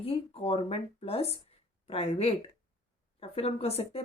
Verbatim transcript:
government plus private, या फिर हम कह सकते हैं